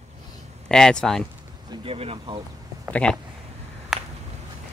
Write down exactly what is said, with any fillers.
Yeah, it's fine. I'm giving them hope. Okay.